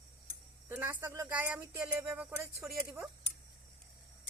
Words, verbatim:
তো নাস্তাগুলো গায়ে আমি তেল এভাবে করে ছড়িয়ে দিব।